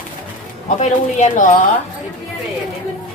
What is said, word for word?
เอาไปโรงเรียนเหรอ